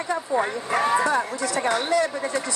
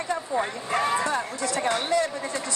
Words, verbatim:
Up for you, but we just take out a little bit.